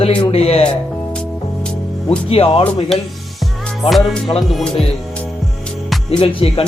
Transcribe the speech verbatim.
விடுதலையினுடைய முக்கிய ஆளுமைகள் பலரும் கலந்து கொண்டு நிகழ்ச்சியை